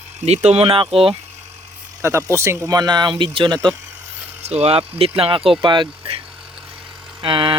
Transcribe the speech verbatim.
dito muna ako. Tatapusin ko muna ang video na to. So update lang ako pag uh,